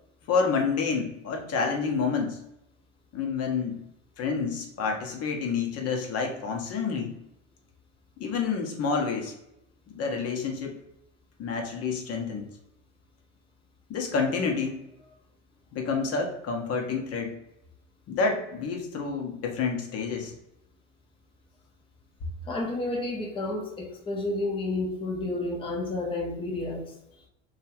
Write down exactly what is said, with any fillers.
For mundane or challenging moments. I mean, when friends participate in each other's life constantly, even in small ways, the relationship naturally strengthens. This continuity becomes a comforting thread that weaves through different stages. Continuity becomes especially meaningful during uncertain periods.